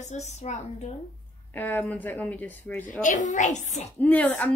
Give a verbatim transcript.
Is this random? Um, one sec, let me just raise it up. Erase it! No, I'm